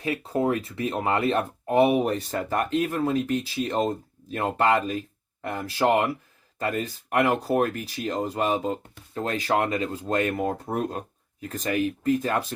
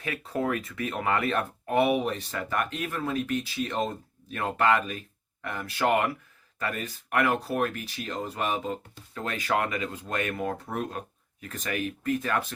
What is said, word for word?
pick Corey to beat O'Malley. I've always said that. Even when he beat Cheeto, you know, badly, um, Sean, that is. I know Corey beat Cheeto as well, but the way Sean did it was way more brutal. You could say he beat the absolute